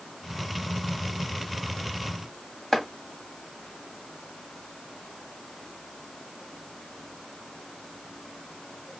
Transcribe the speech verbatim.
(no speech)